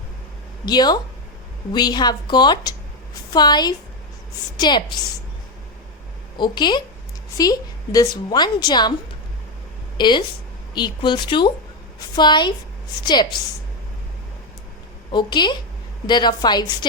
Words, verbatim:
Here we have got five steps. Okay, see, this one jump is equals to five steps. Okay, there are five steps.